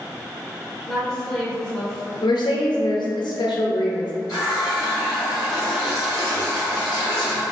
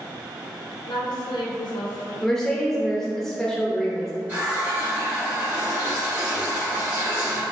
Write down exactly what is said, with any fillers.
Mercedes nursed a special grievance.